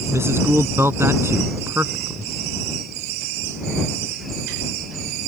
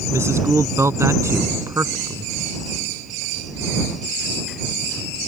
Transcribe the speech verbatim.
Missus Gould felt that too, perfectly.